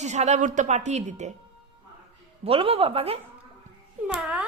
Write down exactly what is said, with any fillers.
সাদা বুটটা পাঠিয়ে দিতে বলবো বাবাকে না।